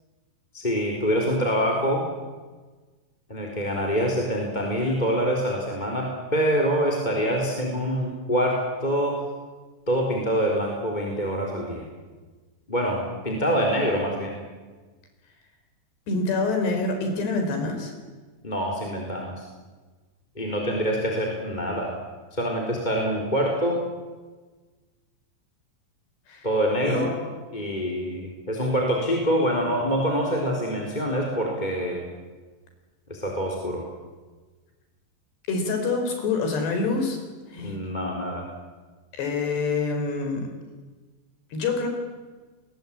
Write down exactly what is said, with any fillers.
Si tuvieras un trabajo en el que ganarías setenta mil dólares a la semana, pero estarías en un cuarto todo pintado de blanco veinte horas al día. Bueno, pintado de negro más bien. Pintado de negro y tiene ventanas. No, sin ventanas. Y no tendrías que hacer nada. Solamente estar en un cuarto, todo de negro, Y y es un cuarto chico. Bueno, no, no conoces las dimensiones porque está todo oscuro. está todo oscuro, o sea, no hay luz. No, nada. Em, yo creo